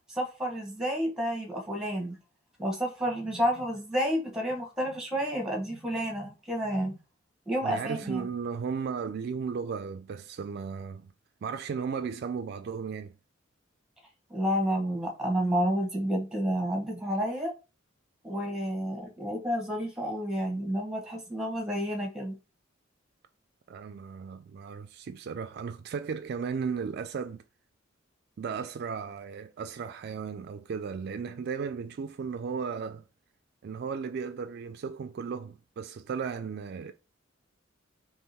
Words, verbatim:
صفر ازاي ده يبقى فلان، لو صفر مش عارفة ازاي بطريقة مختلفة شوية يبقى دي فلانة كده يعني، ليهم انا عارف اسامي يعني. ان هما ليهم لغة، بس ما ما اعرفش ان هما بيسموا بعضهم يعني. لا لا لا، انا المعلومة دي بجد عدت عليا ولقيتها ظريفة أوي، يعني إن هما تحس إن هما زينا كده. انا ما ما اعرفش بصراحة. انا كنت فاكر كمان ان الاسد ده اسرع اسرع حيوان او كده، لان احنا دايما بنشوف ان هو ان هو اللي بيقدر يمسكهم كلهم، بس طلع ان